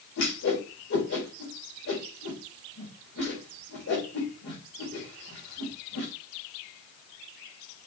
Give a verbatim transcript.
(no speech)